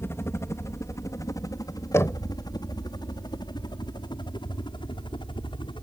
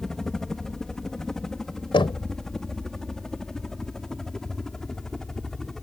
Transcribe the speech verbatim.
(no speech)